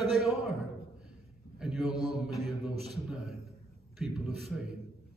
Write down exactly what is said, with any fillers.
They are. And you're among many of those tonight, people of faith.